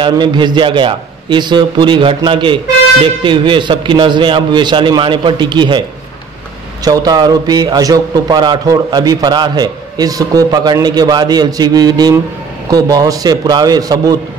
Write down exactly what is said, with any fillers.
में भेज दिया गया। इस पूरी घटना के देखते हुए सबकी नजरें अब वैशाली माने पर टिकी है। चौथा आरोपी अशोक टोपा राठौड़ अभी फरार है। इसको पकड़ने के बाद ही एलसीबी टीम को बहुत से पुरावे सबूत